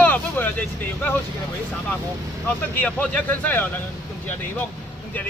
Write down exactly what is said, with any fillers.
哦，不过又第一次利用，咱好似佢係為三百個，哦，登記又破一坑西哦，兩兩隻地方，兩隻。